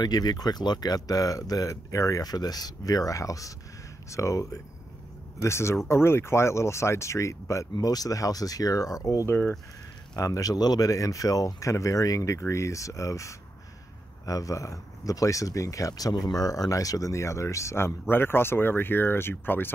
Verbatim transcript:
to give you a quick look at the, the area for this Vera house. So this is a, a really quiet little side street, but most of the houses here are older. Um, there's a little bit of infill, kind of varying degrees of, of uh, the places being kept. Some of them are, are nicer than the others. Um, right across the way over here, as you probably saw